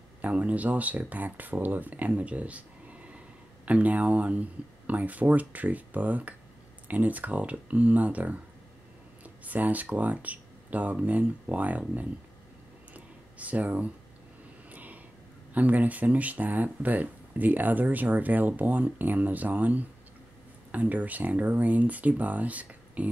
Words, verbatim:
That one is also packed full of images. I'm now on my fourth truth book, and it's called Mother. Sasquatch, Dogmen, Wildmen. So, I'm going to finish that, but the others are available on Amazon under Sandra Rains DeBusque.